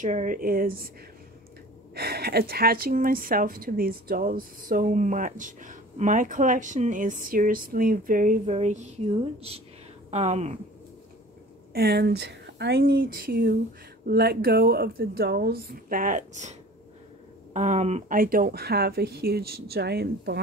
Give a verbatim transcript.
is attaching myself to these dolls so much. My collection is seriously very, very huge. Um, and I need to let go of the dolls that um, I don't have a huge giant bond